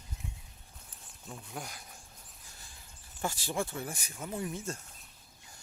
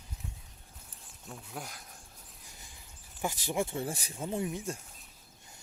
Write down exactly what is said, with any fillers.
Donc voilà, parti, on va trouver là, c'est vraiment humide.